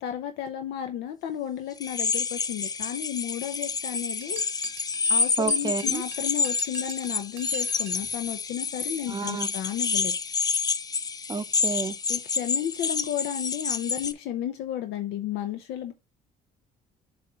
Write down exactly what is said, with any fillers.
తర్వాత ఎలా మారినా తను వండలేక నా దగ్గరకొచ్చింది. కానీ ఈ మూడో వ్యక్తి అనేది అవసరం ఓకే. నుంచి మాత్రమే వచ్చిందని నేను అర్థం చేసుకున్నా. తను వచ్చినా సరే నేను ఆ! తనని రానివ్వలేదు. ఓకే. ఈ క్షమించడం కూడా అండి అందరిని క్షమించకూడదండి. మనుషుల